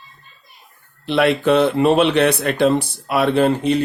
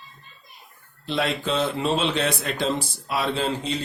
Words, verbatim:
like uh, noble gas atoms, argon, helium,